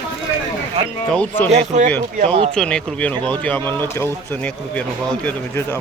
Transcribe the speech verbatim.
ચૌદસો ને એક રૂપિયા ચૌદસો ને એક રૂપિયાનો ભાવ થયો. આ માલનો ચૌદસો ને એક રૂપિયાનો ભાવ થયો. તમે જોશો